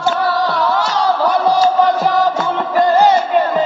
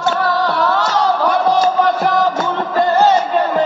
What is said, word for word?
ভালোবাসা ভুলতে গেলে